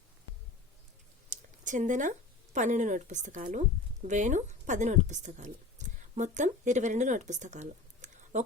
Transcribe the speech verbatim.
చందన పన్నెండు నోట్ పుస్తకాలు, వేణు పది నోట్ పుస్తకాలు, మొత్తం ఇరవై రెండు నోట్ పుస్తకాలు.